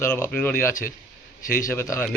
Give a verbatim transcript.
তারা বাপের বাড়ি আছে, সেই হিসাবে তারা